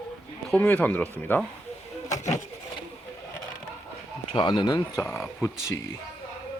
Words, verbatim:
토미에서 만들었습니다. 저 안에는 자 보치